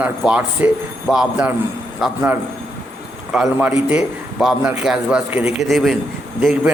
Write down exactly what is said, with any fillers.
আপনার পার্সে বা আপনার আপনার আলমারিতে বা আপনার ক্যাশ বাস্কে রেখে দেবেন, দেখবেন